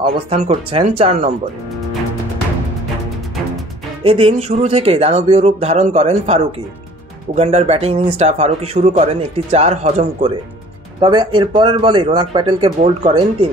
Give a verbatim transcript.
অবস্থান করছেন চার নম্বরে। এদিন শুরু থেকেই দানবীয় রূপ ধারণ করেন ফারুকি। উগান্ডার ব্যাটিং ইনিংসটা ফারুকি শুরু করেন একটি চার হজম করে, তবে এর পরের বলেই রোনাক প্যাটেলকে বোল্ড করেন তিনি।